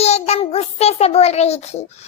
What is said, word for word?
एकदम गुस्से से बोल रही थी।